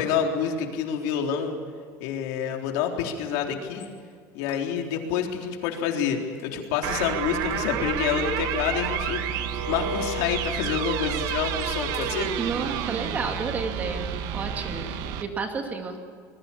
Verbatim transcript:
pegar uma música aqui no violão, é, vou dar uma pesquisada aqui, e aí depois o que a gente pode fazer? Eu te passo essa música, você aprende ela no teclado e a gente marca um ensaio pra fazer alguma coisa, tirar um som, pode ser? Nossa, legal, adorei a ideia, ótimo. Me passa assim, ó.